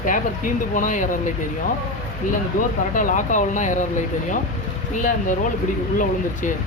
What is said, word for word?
paper தீர்ந்து போனால் error light தெரியும், இல்லை இந்த டோர் கரெக்டாக லாக் ஆகலன்னா எரர் லைட் தெரியும், இல்லை இந்த ரோல் இப்படி உள்ளே விழுந்துருச்சு